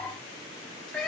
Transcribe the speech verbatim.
(no speech)